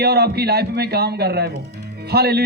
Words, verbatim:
और आपकी लाइफ में काम कर रहा है वो। हालेलुया।